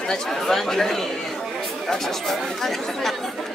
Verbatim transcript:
Значит,